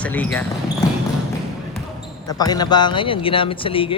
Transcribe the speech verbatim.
Sa liga. Napakinabangan yan, ginamit sa liga.